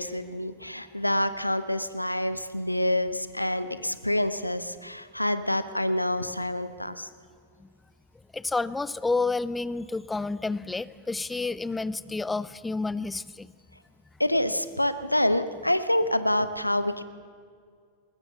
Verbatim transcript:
the countless lives, lives, and experiences had that are now silent us. It's almost overwhelming to contemplate the sheer immensity of human history. It is, but then I think about how